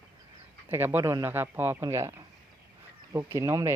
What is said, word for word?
แต่กับบ่โดนหรอกครับพอเพิ่นก็ลูกกินนมได้